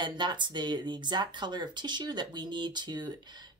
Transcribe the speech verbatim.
and that's the, the exact color of tissue that we need to